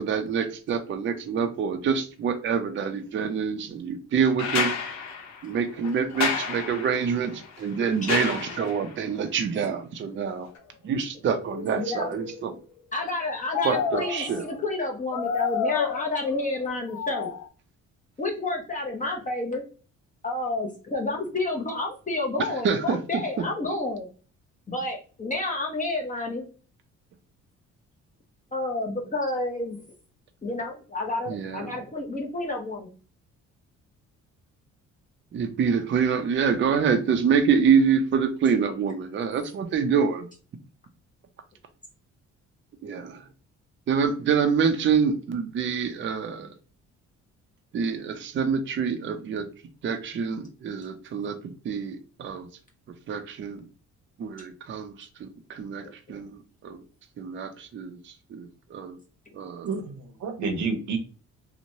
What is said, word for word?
that next step or next level or just whatever that event is, and you deal with it, make commitments, make arrangements, and then they don't show up, they let you down. So now you stuck on that yeah. side. It's some I gotta, I gotta clean, the cleanup woman though. Now I gotta headline the show, which works out in my favor. Uh, cause I'm still, I'm still going. Fuck that, I'm going. But now I'm headlining. Uh, because you know I gotta, yeah. I gotta clean, be the cleanup woman. You be the cleanup, yeah. Go ahead, just make it easy for the cleanup woman. Uh, that's what they doing. Yeah. Did I did I mention the uh, the asymmetry of your trajectory is a telepathy of perfection when it comes to the connection of synapses of uh, what did you eat?